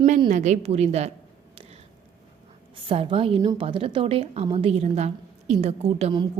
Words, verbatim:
மென்னகை புரிந்தார். சர்வா இன்னும் பதறத்தோடே அமர்ந்து இருந்தான். இந்த கூட்டமும்